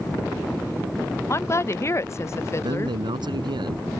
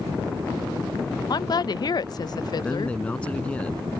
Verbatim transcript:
"I'm glad to hear it," says the Then fiddler. they melted again.